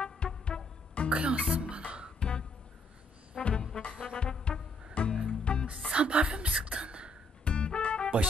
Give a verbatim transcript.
Kıyamazsın bana. Sen parfüm mü sıktın? Baş